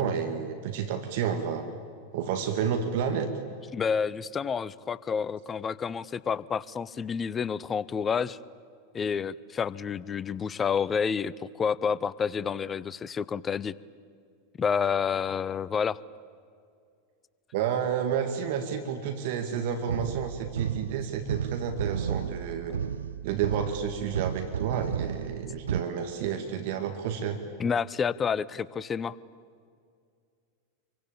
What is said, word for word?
Et petit à petit, on va, on va sauver notre planète. Ben, justement, je crois qu'on qu'on va commencer par, par sensibiliser notre entourage et euh, faire du, du, du bouche à oreille et pourquoi pas partager dans les réseaux sociaux comme tu as dit. Bah voilà. Ben, merci, merci pour toutes ces, ces informations, ces petites idées. C'était très intéressant de, de débattre ce sujet avec toi et je te remercie et je te dis à la prochaine. Merci à toi, à la très prochainement.